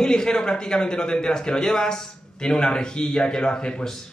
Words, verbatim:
Muy ligero, prácticamente no te enteras que lo llevas. Tiene una rejilla que lo hace pues